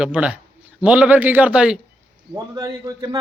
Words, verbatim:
ਗੱਬਣਾ ਮੁੱਲ ਫਿਰ ਕੀ ਕਰਤਾ ਜੀ? ਮੁੱਲ ਦਾ ਜੀ ਕੋਈ ਕਿੰਨਾ